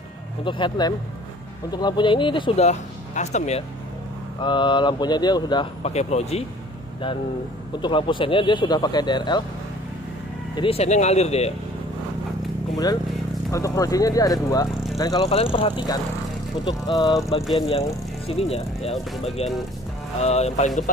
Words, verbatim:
Untuk headlamp, untuk lampunya ini dia sudah custom ya. Uh, lampunya dia sudah pakai Proji, dan untuk lampu sennya dia sudah pakai D R L. Jadi sennya ngalir dia. Kemudian untuk Projinya dia ada dua. Dan kalau kalian perhatikan untuk uh, bagian yang sininya ya, untuk bagian uh, yang paling depan